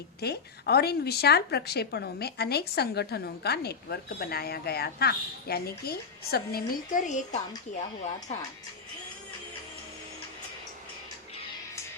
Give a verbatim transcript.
थे और इन विशाल प्रक्षेपणों में अनेक संगठनों का नेटवर्क बनाया गया था, यानी कि सबने मिलकर ये काम किया हुआ था।